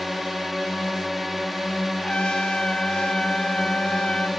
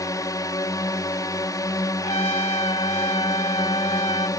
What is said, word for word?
(no speech)